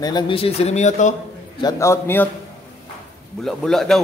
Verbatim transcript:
Nailang busy si Miyot to. Shout out Miyot. Bulak-bulak daw.